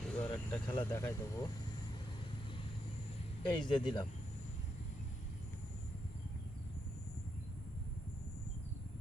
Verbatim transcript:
এবার একটা খেলা দেখাই দেবো। এই যে দিলাম,